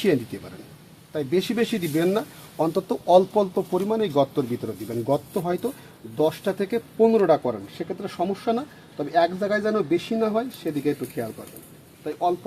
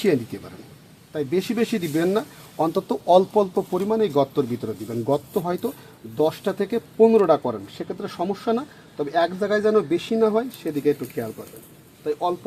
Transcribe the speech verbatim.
খেয়ে নিতে পারেন। তাই বেশি বেশি দিবেন না, অন্তত অল্প অল্প পরিমাণে গর্তর ভিতরে দিবেন। গর্ত হয়তো দশটা থেকে পনেরোটা করেন, সেক্ষেত্রে সমস্যা না, তবে এক জায়গায় যেন বেশি না হয় সেদিকে একটু খেয়াল করবেন। তাই অল্প